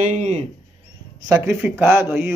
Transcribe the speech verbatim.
sacrificado aí